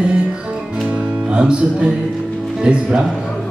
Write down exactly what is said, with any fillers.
Am să te dezbrac